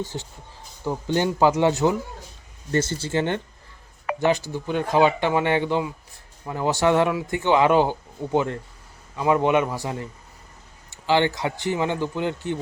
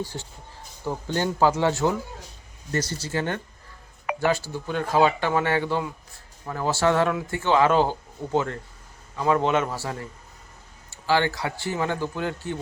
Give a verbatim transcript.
তো প্লেন পাতলা ঝোল দেশি চিকেনের, জাস্ট দুপুরের খাবারটা মানে একদম মানে অসাধারণ থেকেও আরও উপরে, আমার বলার ভাষা নেই। আর খাচ্ছি মানে দুপুরের কি